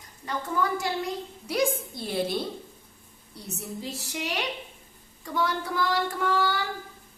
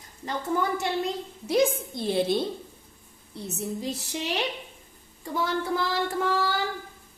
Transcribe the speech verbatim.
Now come on, tell me, this earring is in which shape? Come on, come on, come on.